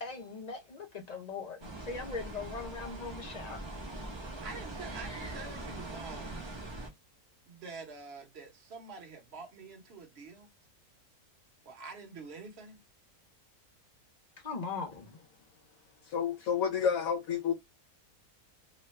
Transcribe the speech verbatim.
Amen. Look at the Lord. See, I'm ready to go run around and go in the shower. I didn't say, I didn't say um, that, uh, that somebody had bought me into a deal. Well, I didn't do anything. Come on. So, so what do y'all help people